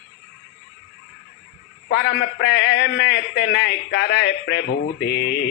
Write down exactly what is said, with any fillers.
परम प्रेम तिनै करे प्रभु दे।